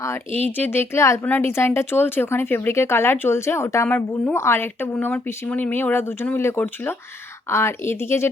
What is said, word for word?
আর এই যে দেখলে আলপনা ডিজাইনটা চলছে, ওখানে ফেব্রিকের কালার চলছে, ওটা আমার বুনু আর একটা বুনু আমার পিসিমণির মেয়ে, ওরা দুজন মিলে করছিল। আর এদিকে যে